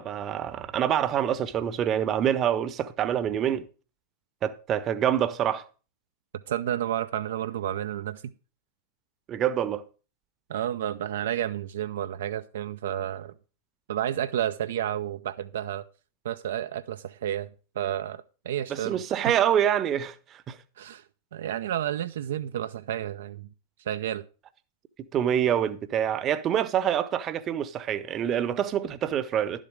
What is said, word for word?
ب... انا بعرف اعمل اصلا شاورما سوري، يعني بعملها ولسه كنت عاملها من يومين. كانت كانت جامده بصراحه. تصدق انا بعرف اعملها برضه، بعملها لنفسي. بجد والله. اه، ببقى راجع من الجيم ولا حاجة، فاهم؟ ف ببقى عايز أكلة سريعة وبحبها، في نفس الوقت أكلة صحية، فهي بس مش الشاورما. صحيه قوي يعني. يعني لو قللت الزيت بتبقى صحية يعني، شغالة. في التوميه والبتاع، هي التوميه بصراحه هي اكتر حاجه فيهم مش صحيه، يعني البطاطس ممكن تحطها في الاير فراير.